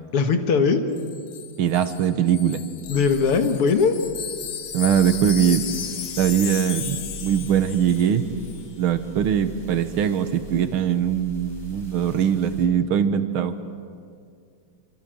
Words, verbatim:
¿La fuiste a ver? Pedazo de película. ¿De verdad? ¿Buena? Hermano, te juro que la película era muy buena. Llegué, los actores parecían como si estuvieran en un mundo horrible, así, todo inventado.